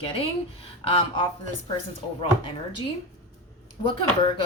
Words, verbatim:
getting um, off of this person's overall energy. What could Virgo